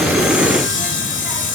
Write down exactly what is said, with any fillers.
(no speech)